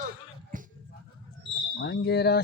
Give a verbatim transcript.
Mangira